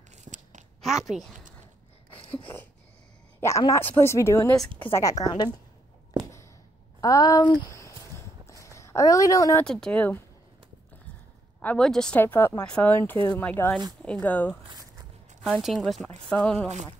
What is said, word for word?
happy. Yeah, I'm not supposed to be doing this because I got grounded. Um, I really don't know what to do. I would just tape up my phone to my gun and go hunting with my phone on my